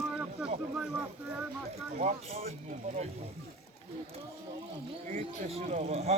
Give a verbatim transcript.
Вакт